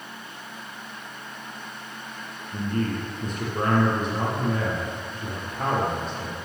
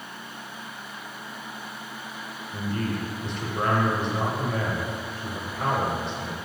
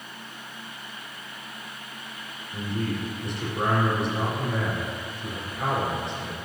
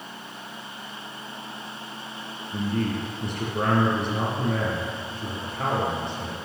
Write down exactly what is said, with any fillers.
Indeed, Mister Brymer does not command, but empower us.